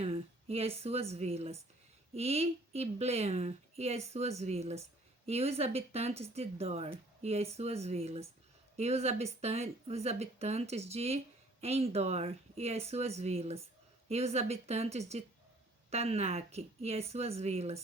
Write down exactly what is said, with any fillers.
e as suas vilas, e Ibleam e as suas vilas, e os habitantes de Dor e as suas vilas, e os habitantes, os habitantes de Endor e as suas vilas, e os habitantes de Tanak e as suas vilas,